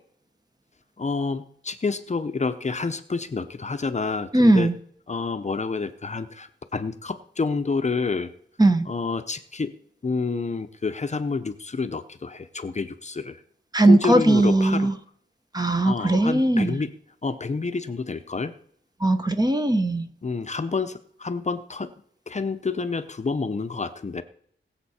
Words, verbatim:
어 치킨 스톡 이렇게 한 스푼씩 넣기도 하잖아. 음. 근데 어 뭐라고 해야 될까? 한 반 컵 정도를 응. 어 치킨 음 그 해산물 육수를 넣기도 해, 조개 육수를. 반 통조림으로 팔어. 컵이 아 어 한 백 그래? 밀 어 백 밀리 정도 될걸? 아 그래? 음 한 번 사 한 번 턴 캔 뜯으면 두 번 먹는 것 같은데.